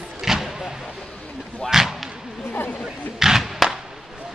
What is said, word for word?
Wow.